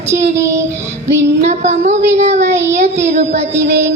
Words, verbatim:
చిరి విన్నపము Vinavayya Tirupati Venkateswara.